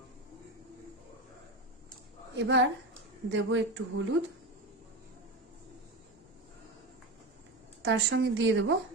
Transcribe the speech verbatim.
এবার দেব একটু হলুদ, তার সঙ্গে দিয়ে দেব